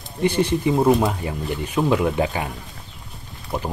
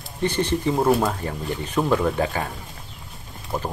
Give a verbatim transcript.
di sisi timur rumah yang menjadi sumber ledakan. Potongan